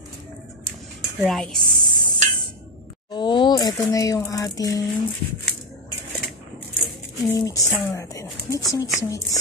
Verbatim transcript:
rice. So, ito na yung ating i-mix lang natin. Mix, mix, mix.